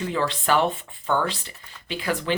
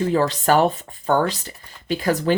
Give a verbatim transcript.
to yourself first, because when